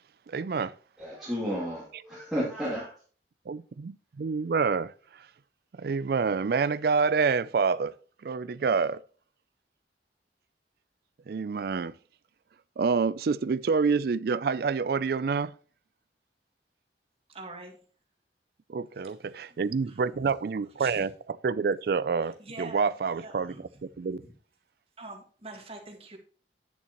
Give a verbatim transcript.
Amen. Got two on. Okay. Amen. Amen. Man of God and Father. Glory to God. Amen. Um, Sister Victoria, is it your, how, how your audio now? All right. Okay, okay. Yeah, you was breaking up when you was praying. I figured that your uh yeah, your Wi-Fi was yeah. probably going to a little. Um, matter of fact, thank you.